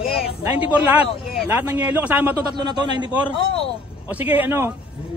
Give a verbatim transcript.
Yes. ninety-four lahat. Yes. Lahat ng yelo kasama to, tatlo na to, ninety-four. Oo. O sige, ano?